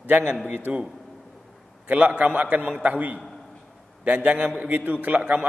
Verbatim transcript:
Jangan begitu, kelak kamu akan mengetahui. Dan jangan begitu, kelak kamu